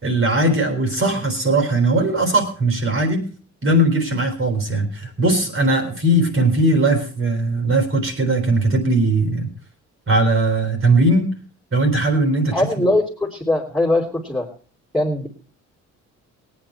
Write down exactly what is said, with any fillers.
العادي او الصح الصراحه يعني، هو الاصح مش العادي، ده ما بيجيبش معايا خالص يعني. بص انا في كان في لايف لايف كوتش كده كان كاتب لي على تمرين، لو انت حابب ان انت هل تشوف. اللايف كوتش ده هل اللايف كوتش ده كان